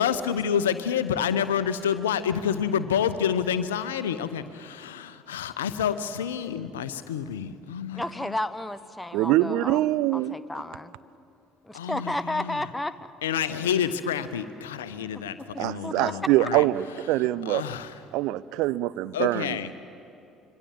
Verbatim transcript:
love Scooby-Doo as a kid, but I never understood why. It, because we were both dealing with anxiety. Okay. I felt seen by Scooby. Oh okay, that one was tame. I'll, go, I'll, I'll take that one. Oh, and I hated Scrappy. God, I hated that fucking I, I still, I want to cut him up. I want to cut him up and burn okay. him.